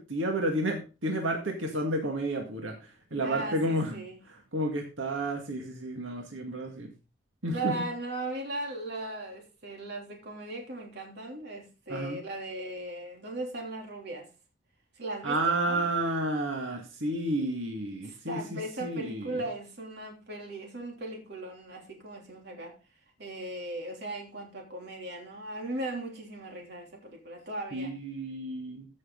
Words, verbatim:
divertida, pero tiene, tiene partes que son de comedia pura. En la ah, parte sí, como, sí. como que está, sí, sí, sí, no, sí, en verdad sí. La, no, a mí la, la, este, las de comedia que me encantan, este, Ajá. la de ¿Dónde están las rubias? ¿Sí las has visto, ah, no? sí, sí, sí, esa sí. película es una peli, es un peliculón, así como decimos acá. Eh, o sea, en cuanto a comedia, ¿no? A mí me da muchísima risa esa película, todavía. Sí.